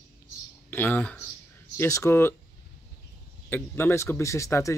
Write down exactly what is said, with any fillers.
यसको एकदमै यसको विशेषता चाहिँ